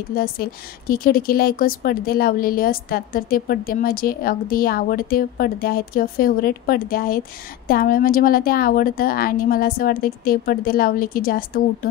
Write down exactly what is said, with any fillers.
बघितलं असेल की खिडकीला एकच पडदे लावलेले असतात, तर ते पडदे माझे अगदी आवडते पडदे आहेत किंवा फेवरेट पडदे आहेत. त्यामुळे म्हणजे मला ते आवडतं आणि मला असं वाटतं की ते पडदे लावले की जास्त उठून